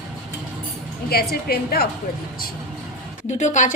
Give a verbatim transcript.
গ্যাসের ফ্লেমটা অফ করে দিচ্ছি। দুটো কাঁচা